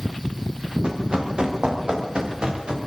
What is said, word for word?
(no speech)